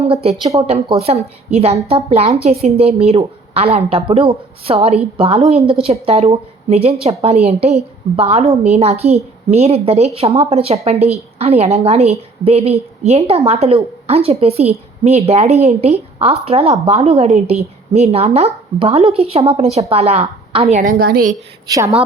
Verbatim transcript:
తెచ్చుకోవటం కోసం ఇదంతా ప్లాన్ చేసిందే మీరు. అలాంటప్పుడు సారీ బాలు ఎందుకు చెప్తారు? నిజం చెప్పాలి అంటే బాలు మీనాకి మీరిద్దరే క్షమాపణ చెప్పండి అని అనగానే, బేబీ ఏంటా మాటలు అని చెప్పేసి, మీ డాడీ ఏంటి, ఆఫ్టర్ ఆల్ ఆ బాలుగాడేంటి, మీ నాన్న బాలుకి క్షమాపణ చెప్పాలా అని అనగానే, క్షమా